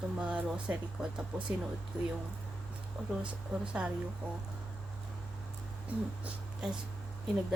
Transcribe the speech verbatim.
yung mga rosary ko, tapos sinuot ko yung ros rosaryo ko. As pinagdadasal